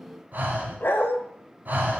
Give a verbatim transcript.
(no speech)